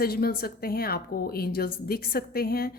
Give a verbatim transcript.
message मिल सकते हैं, आपको एंजल्स दिख सकते हैं,